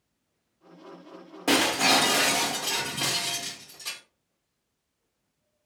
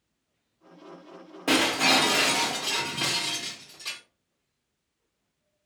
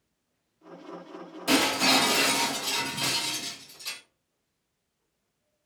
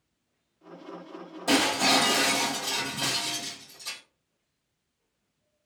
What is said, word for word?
(no speech)